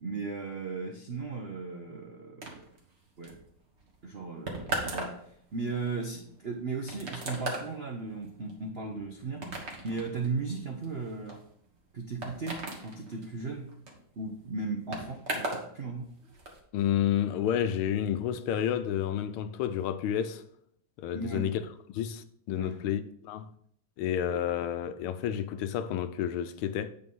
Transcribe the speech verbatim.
Mais euh, sinon, euh, ouais, genre. Euh, mais, euh, si- euh, mais aussi, parce qu'on parle souvent là, de, on, on parle de souvenirs, mais euh, t'as des musiques un peu euh, que t'écoutais quand t'étais plus jeune, ou même enfant, plus maintenant. Hum, ouais, j'ai eu une grosse période euh, en même temps que toi du rap U S euh, des années Ouais, quatre-vingt-dix de notre ouais, pays. Hein. Et, euh, et en fait, j'écoutais ça pendant que je skatais.